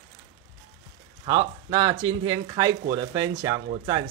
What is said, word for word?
好，那今天开果的分享我暂时